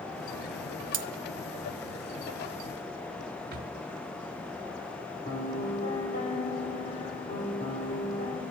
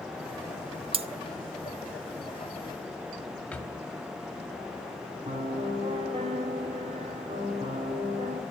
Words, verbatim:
(no speech)